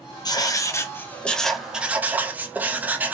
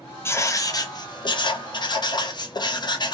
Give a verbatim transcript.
(no speech)